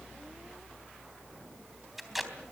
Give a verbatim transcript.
(no speech)